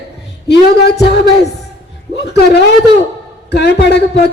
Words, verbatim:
Hugo Chavez ఒక్కరోజు కనపడకపోతే